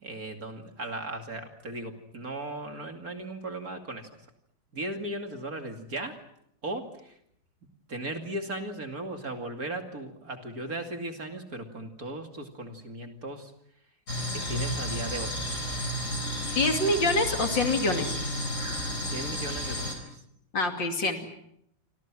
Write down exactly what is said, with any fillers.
eh, donde, a la, o sea, te digo, no, no, no hay ningún problema con eso. diez millones de dólares ya o tener diez años de nuevo, o sea, volver a tu, a tu yo de hace diez años, pero con todos tus conocimientos que tienes a día de hoy. ¿diez millones o cien millones? cien millones de dólares. Ah, ok, cien.